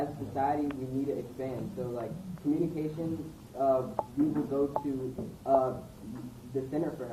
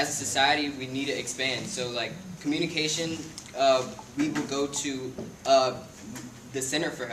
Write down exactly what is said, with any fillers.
As a society, we need to expand. So like communication, uh, we will go to uh, the Center for